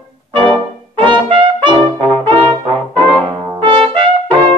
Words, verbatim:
(no speech)